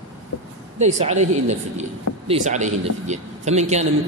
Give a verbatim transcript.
ليس عليه إلا الفدية، ليس عليه إلا الفدية. فمن كان من